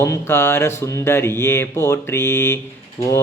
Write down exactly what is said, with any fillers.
ஓம்கார சுந்தரியே போற்றி. ஓ